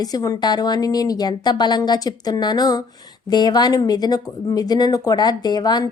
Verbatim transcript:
కలిసి ఉంటారు అని నేను ఎంత బలంగా చెప్తున్నానో దేవాను మిథున మిథునను కూడా దేవాన్